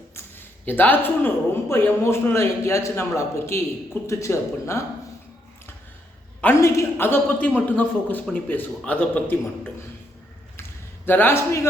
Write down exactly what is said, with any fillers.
ஏதாச்சும் ஒன்று ரொம்ப எமோஷ்னலாக எங்கேயாச்சும் நம்மளை அப்போக்கி குத்துச்சு அப்படின்னா அன்னைக்கு அதை பற்றி மட்டும்தான் ஃபோக்கஸ் பண்ணி பேசுவோம், அதை பற்றி மட்டும். இந்த ராஷ்மிகா